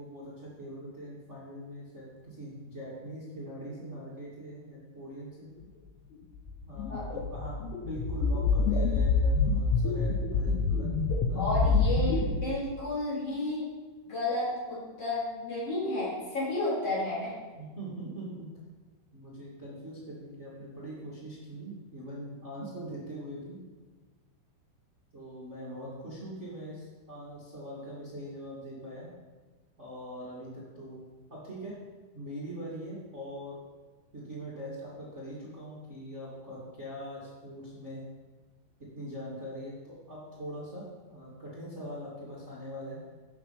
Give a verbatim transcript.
बहुत अच्छा खेल थे। फाइनल में शायद किसी जापानीज खिलाड़ी से हार गए थे या कोरियन से। हाँ तो हाँ बिल्कुल लॉक कर दिया जाएगा, जो आंसर है तुरंत। और ये बिल्कुल ही गलत उत्तर नहीं है, सही उत्तर है। मुझे कंफ्यूज करने की आपने बड़ी कोशिश की, इवन आंसर देते हुए भी। तो मैं बहुत खुश हूँ कि मैं इस आ, सवाल का भी सही जवाब दे पाया। और अभी तक तो अब ठीक है, मेरी बारी है। और क्योंकि मैं टेस्ट आपका कर ही चुका हूँ कि आपका क्या स्पोर्ट्स में कितनी जानकारी है, तो अब थोड़ा सा आ, कठिन सवाल आपके पास आने वाला है।